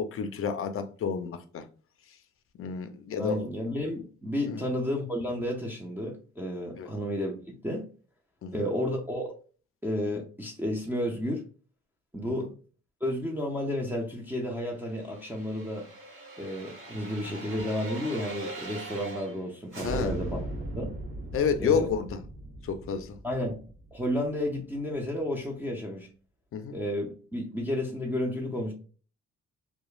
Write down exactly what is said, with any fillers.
o kültüre adapte olmakta. Imm, ya da Aynen. Ya, benim bir Hıh. tanıdığım Hollanda'ya taşındı, eee, Evet. hanımıyla birlikte. Hı Eee, hı. orada o, eee, işte, ismi Özgür. Hı hı. Bu Özgür normalde mesela Türkiye'de hayat, hani, akşamları da, eee, hızlı bir şekilde devam ediyor ya, hani, restoranlarda olsun, He. kafelerde, barlarda. Evet, yok Eee orada çok fazla. Aynen. Hollanda'ya gittiğinde mesela o şoku yaşamış. Hı hı. Eee, bir bir keresinde görüntülü konuş